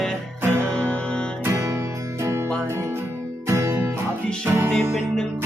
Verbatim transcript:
หายไปภาพที่ฉันได้เป็นหนึ่ง